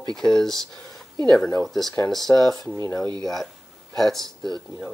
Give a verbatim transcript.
because you never know with this kind of stuff, and you know, you got pets that, you know,